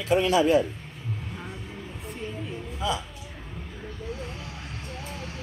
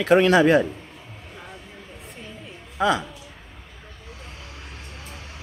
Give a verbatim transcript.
Karong ina biyan. Ah.